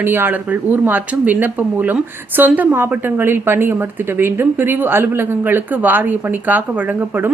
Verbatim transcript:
பணியாளர்கள் ஊர் மாற்றம் விண்ணப்பம் மூலம் சொந்த மாவட்டங்களில் பணியமர்த்திட வேண்டும். பிரிவு அலுவலகங்களுக்கு வாரிய பணிக்காக வழங்கப்படும்